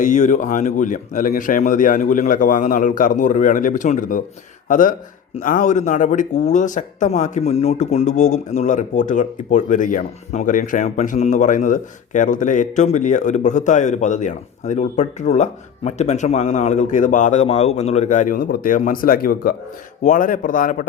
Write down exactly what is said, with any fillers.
ഈ ഒരു ആനുകൂല്യം അല്ലെങ്കിൽ ക്ഷേമനിധി ആനുകൂല്യങ്ങളൊക്കെ വാങ്ങുന്ന ആളുകൾക്ക് അറുന്നൂറ് രൂപയാണ് ലഭിച്ചുകൊണ്ടിരുന്നത്. അത് ആ ഒരു നടപടി കൂടുതൽ ശക്തമാക്കി മുന്നോട്ട് കൊണ്ടുപോകും എന്നുള്ള റിപ്പോർട്ടുകൾ ഇപ്പോൾ വരികയാണ്. നമുക്കറിയാം, ക്ഷേമ പെൻഷൻ എന്ന് പറയുന്നത് കേരളത്തിലെ ഏറ്റവും വലിയ ഒരു ബൃഹത്തായ ഒരു പദ്ധതിയാണ്. അതിൽ ഉൾപ്പെട്ടിട്ടുള്ള മറ്റ് പെൻഷൻ വാങ്ങുന്ന ആളുകൾക്ക് ഇത് ബാധകമാകും എന്നുള്ളൊരു കാര്യമൊന്ന് പ്രത്യേകം മനസ്സിലാക്കി വെക്കുക. വളരെ പ്രധാനപ്പെട്ട